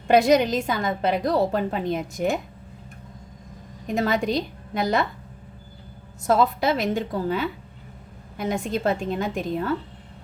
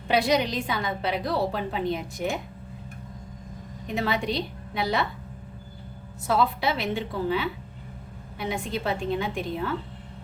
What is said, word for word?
Pressure release ஆன பிறகு open பண்ணியாச்சு. இந்த மாதிரி நல்லா சாஃப்டாக வெந்திருக்கோங்க. நசுக்கி பார்த்திங்கன்னா தெரியும்.